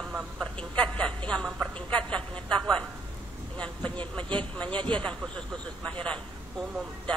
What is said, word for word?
mempertingkatkan dengan mempertingkatkan pengetahuan dengan menyediakan kursus-kursus kemahiran umum dan